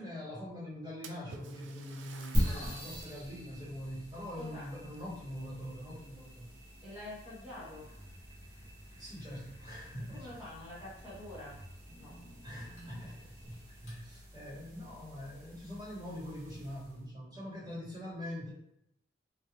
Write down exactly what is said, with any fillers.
Eh, alla fonda di Gallinaccio, forse la prima se vuoi, però è un, è un ottimo lavoratore, un ottimo lavoratore. E l'hai assaggiato? Sì, certo. Come fanno la cacciatura? No. eh, no, eh, ci sono vari modi per cucinarlo, diciamo. Diciamo che tradizionalmente